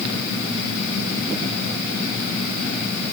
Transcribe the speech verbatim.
(no speech)